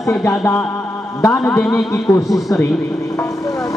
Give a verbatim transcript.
से ज्यादा दान देने की कोशिश करें।